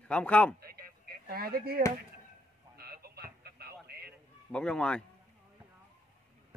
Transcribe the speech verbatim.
Không không. À cái kia hả? Bóng ra ngoài.